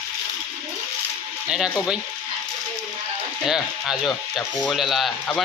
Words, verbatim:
નહીં ઠાકો ભાઈ હે આ જો ચાપુ ઓલેલા